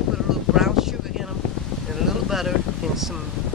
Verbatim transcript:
Put a little brown sugar in them and a little butter and some